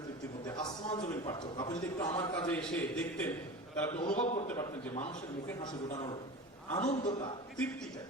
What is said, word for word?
তৃপ্তির মধ্যে আসমান জমির পার্থক্য। আপনি যদি একটু আমার কাজে এসে দেখতেন তাহলে আপনি অনুভব করতে পারতেন যে মানুষের মুখে হাসি ফোটানোর আনন্দটা, তৃপ্তিটা